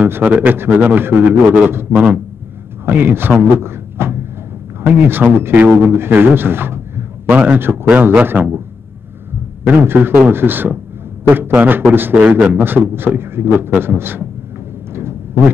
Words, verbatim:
Müsaade etmeden o çocuğu bir odada tutmanın hangi insanlık hangi insanlık şeyi olduğunu düşünebilir misiniz? Bana en çok koyan zaten bu. Benim çocuklarımı siz dört tane polisle evden nasıl bu hiçbir şekilde tutarsınız?